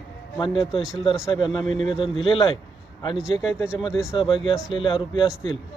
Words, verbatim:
मान्य तहसीलदार साहेब यांना मी निवेदन दिलेलं आहे आणि जे काही त्याच्यामध्ये सहभागी असलेले आरोपी असतील